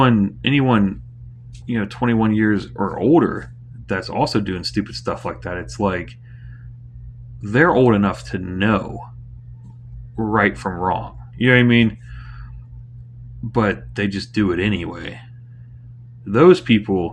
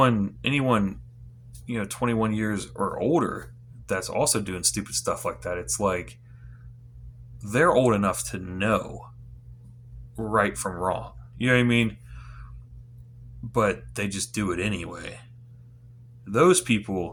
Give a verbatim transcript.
anyone, anyone, you know, twenty-one years or older that's also doing stupid stuff like that, it's like they're old enough to know right from wrong. You know what I mean? But they just do it anyway. Those people